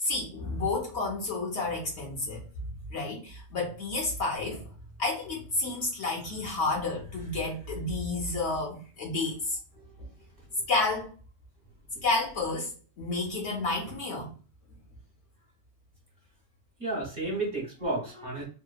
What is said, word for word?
See, both consoles are expensive, right? But P S five, I think it seems slightly harder to get these uh, days. Scalp Scalpers make it a nightmare. Yeah, same with Xbox. Honest,